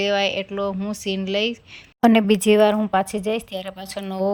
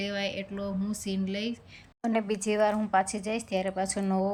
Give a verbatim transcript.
કહેવાય એટલો હું સીન લઈશ અને બીજી વાર હું પાછી જઈશ ત્યારે પાછો નવો